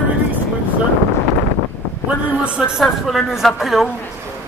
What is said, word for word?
East Windsor, when he was successful in his appeal,